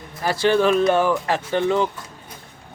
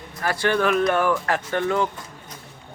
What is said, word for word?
আছে ধরলাও একটা লোক